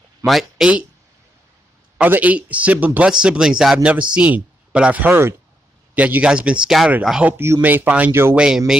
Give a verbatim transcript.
My eight other eight sibling, blood siblings that I've never seen, but I've heard that you guys have been scattered. I hope you may find your way and may